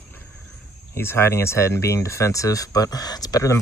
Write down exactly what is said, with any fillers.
He's hiding his head and being defensive, but it's better than